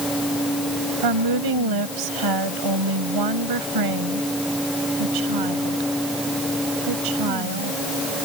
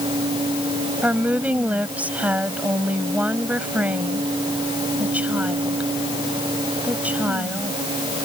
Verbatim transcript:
Her moving lips had only one refrain: her child, her child.